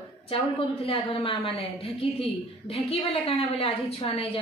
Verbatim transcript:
चाउल करूले आगर माँ मैंने ढेकी थी ढेकी बेले काना बोले आज छुआ नहीं